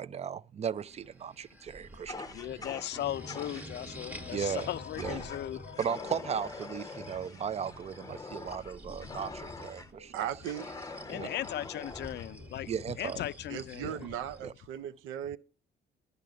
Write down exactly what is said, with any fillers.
right now. Never seen a non-Trinitarian Christian. Yeah, that's so true, Joshua. That's yeah, so freaking yeah. true. But on Clubhouse, at least, you know, my algorithm, I see a lot of uh, non-Trinitarian Christians. I think, and anti-Trinitarian, like yeah, anti- anti-Trinitarian. If you're not a Trinitarian,